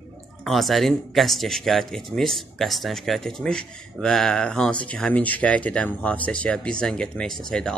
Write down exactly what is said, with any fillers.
Azərin qəsdən şikayət etmiş, qəsdən şikayət etmiş və hansı ki, həmin şikayət edən mühafizəçiyə biz zəng etmək istəsəydə